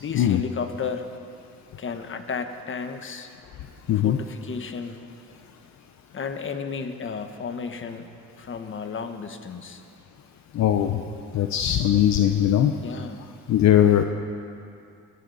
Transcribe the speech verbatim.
These helicopter can attack tanks, fortification, and enemy uh, formation from a long distance. Oh, that's amazing, you know. Yeah, They're